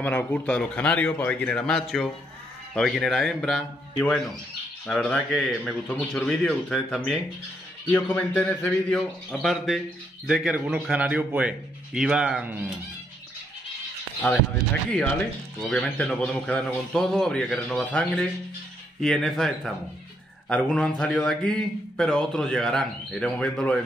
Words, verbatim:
Cámara oculta de los canarios para ver quién era macho, para ver quién era hembra. Y bueno, la verdad que me gustó mucho el vídeo, ustedes también. Y os comenté en ese vídeo, aparte, de que algunos canarios pues iban a dejar de estar aquí, ¿vale? Pues obviamente no podemos quedarnos con todo, habría que renovar sangre y en esas estamos. Algunos han salido de aquí, pero otros llegarán. Iremos viéndolo en